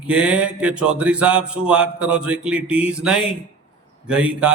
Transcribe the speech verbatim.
કે કે ચૌધરી સાહેબ શું વાત કરો છો, એકલી ટીજ નહીં, ગઈકાલે